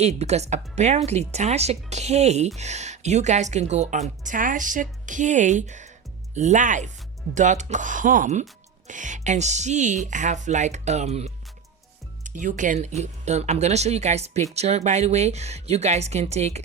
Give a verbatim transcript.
it, because apparently Tasha K, you guys can go on tasha k live dot com, and she have like um you can you, um, I'm gonna show you guys picture, by the way. You guys can take